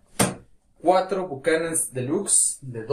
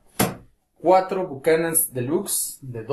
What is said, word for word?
cuatro Buchanan's Deluxe de